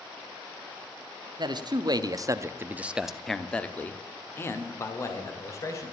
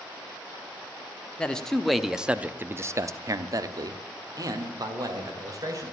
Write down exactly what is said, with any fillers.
That is too weighty a subject to be discussed parenthetically and by way of illustration.